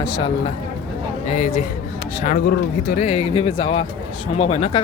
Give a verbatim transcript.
মাশাআল্লাহ। এই যে ষাঁড় গরুর ভিতরে এইভাবে যাওয়া সম্ভব হয় না।